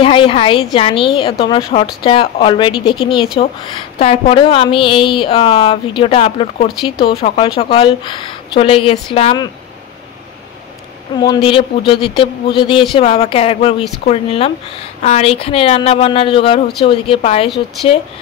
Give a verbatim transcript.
High high জানি তোমরা শর্টসটা already দেখে নিয়েছো, তারপরেও আমি এই ভিডিওটা আপলোড করছি। তো সকাল সকাল চলে গেছিলাম মন্দিরে পুজো দিতে, পুজো দিয়ে এসে বাবাকে আরেকবার উইশ করে নিলাম। আর এখানে রান্না বান্নার জোগাড় হচ্ছে, ওইদিকে পায়েস হচ্ছে।